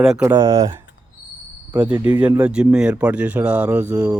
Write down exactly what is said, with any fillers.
అక్కడ ప్రతి డివిజన్లో జిమ్ ఏర్పాటు చేశాడు ఆ రోజు.